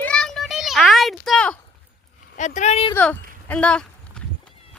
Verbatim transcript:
ആ എടുത്തോ, എത്ര മണി എടുത്തോ? എന്താ